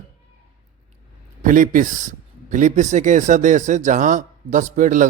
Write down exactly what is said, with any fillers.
Philippines Philippines एक ऐसा देश है जहाँ दस पेड़ लग